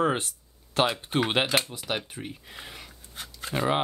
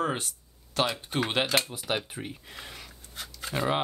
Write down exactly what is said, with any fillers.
first type two, that, that was type three. Alright.